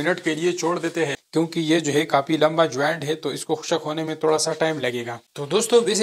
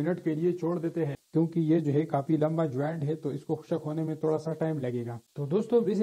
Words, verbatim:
Minute के लिए छोड़ देते हैं, क्योंकि ये जो है काफी लंबा ज्वाइंट है तो इसको खुशक होने में थोड़ा सा टाइम लगेगा। तो दोस्तों